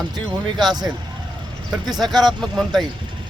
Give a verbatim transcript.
आमची भूमिका असेल तर ती सकारात्मक म्हणता येईल.